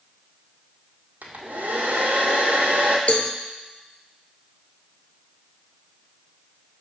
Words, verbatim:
(no speech)